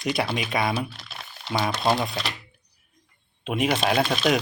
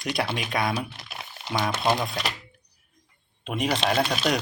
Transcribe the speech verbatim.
ซื้อจากอเมริกามั้งมาพร้อมกับแฟลชตัวนี้ก็สายลั่นชัตเตอร์